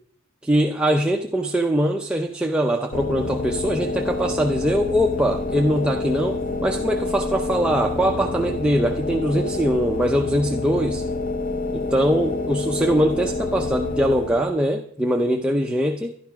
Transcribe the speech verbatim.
Que a gente, como ser humano, se a gente chegar lá, tá procurando tal pessoa, a gente tem a capacidade de dizer, opa, ele não tá aqui não, mas como é que eu faço para falar? Qual é o apartamento dele? Aqui tem duzentos e um, mas é o duzentos e dois. Então, o, o ser humano tem essa capacidade de dialogar, né, de maneira inteligente